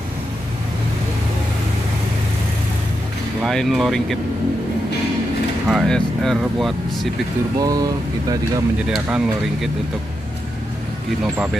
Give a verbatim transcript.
Selain lowering kit H S R buat Civic Turbo, kita juga menyediakan lowering kit untuk Innova B